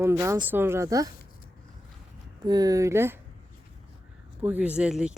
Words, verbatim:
Ondan sonra da böyle bu güzellik.